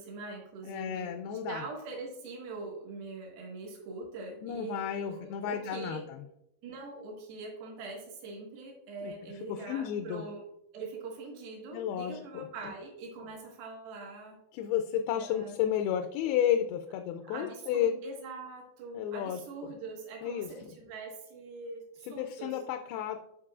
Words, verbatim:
aproximar, inclusive. É, não Já dá. ofereci meu meu eh, minha escuta Não e vai of não o vai dar que nada. não, o que acontece sempre É que é ele ele fica ligar para ofendido. o ele fica É ofendido, liga para o meu lógico. pai e começa a falar, Que você tá achando que você é eh melhor que ele, pra ficar dando Absu conselho. É Exato, lógico. absurdos. É É como se ele isso. tivesse Você tá sendo surtos. atacado.